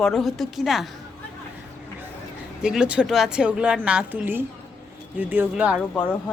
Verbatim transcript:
বড় হতো কি না, যেগুলো ছোট আছে ওগুলো আর না তুলি, যদি ওগুলো আরও বড় হয়।